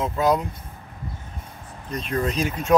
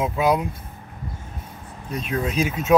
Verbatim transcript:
No problem. Get your heater control.